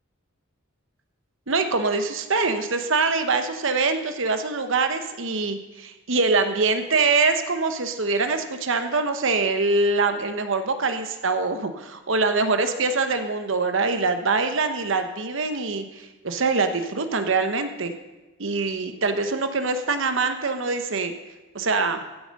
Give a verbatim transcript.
No, y como dice usted, usted sale y va a esos eventos y va a esos lugares y, y el ambiente es como si estuvieran escuchando, no sé, el, la- el mejor vocalista o, o las mejores piezas del mundo, ¿verdad? Y las bailan y las viven y, o sea, y las disfrutan realmente. Y tal vez uno que no es tan amante, uno dice, o sea...